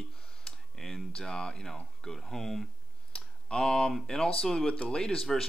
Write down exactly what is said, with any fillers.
and uh, you know, go to home. Um, and also with the latest version